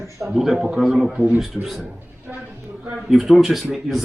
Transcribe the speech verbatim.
буде показано повністю все. І в тому числі і